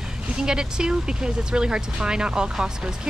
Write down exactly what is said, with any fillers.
You can get it too because it's really hard to find. Not all Costco's carry